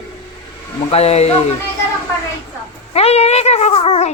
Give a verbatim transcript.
मग काय